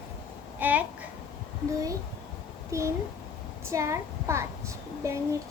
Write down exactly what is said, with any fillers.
এক দুই তিন চার পাঁচ ব্যাঙের